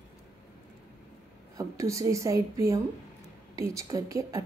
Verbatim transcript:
अब दूसरी साइड भी हम टिच करके